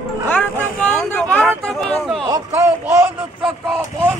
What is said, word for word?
भारत बंद, भारत बंद, बंद,